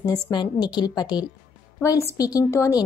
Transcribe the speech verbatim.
businessman Nikhil Patel. While speaking to an